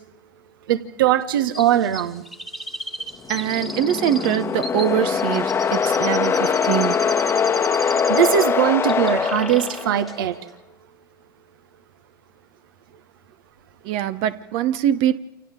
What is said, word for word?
with torches all around. And in the center, the overseer, it's level fifteen. This is going to be our hardest fight yet. Yeah, but once we beat